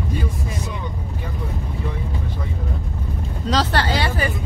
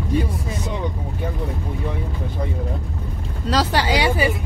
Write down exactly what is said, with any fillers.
Io solo como que algo de Puyol empezó a llorar. No, ella se